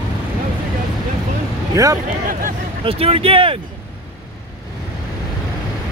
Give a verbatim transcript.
Yep. Let's do it again.